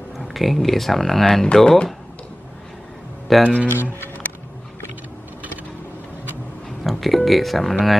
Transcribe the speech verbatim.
Oke, G sama dengan Do. Dan oke, G sama dengan